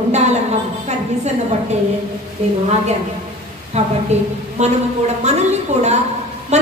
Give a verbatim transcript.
ఉండాలన్న ఒక్క రీజన్ బట్టే నేను ఆగాను. కాబట్టి మనం కూడా మనల్ని కూడా